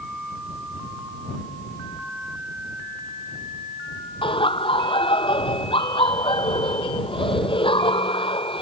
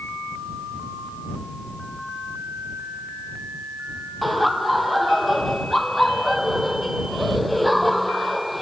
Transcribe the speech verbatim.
(no speech)